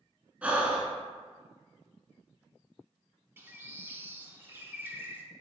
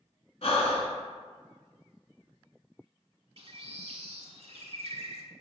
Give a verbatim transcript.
(no speech)